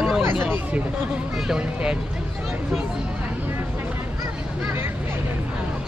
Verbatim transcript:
Então, em pé.